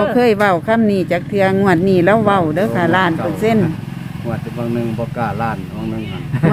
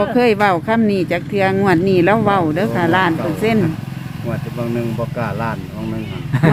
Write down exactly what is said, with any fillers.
เคยเว้าคำนี้จากเทื่องวดนี้แล้วเว้าเด้อค่ะล้านเปอร์เซ็นต์งวดบางนึงบ่กล้าล้านบางนึงหั่น